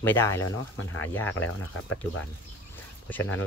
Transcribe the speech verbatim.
ไม่ได้แล้วเนาะมันหายากแล้วนะครับปัจจุบันเพราะฉะนั้น